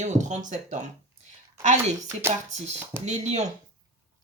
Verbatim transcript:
au trente septembre. Allez, c'est parti. Les lions.